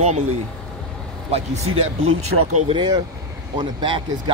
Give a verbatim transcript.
Normally, like you see that blue truck over there, on the back is got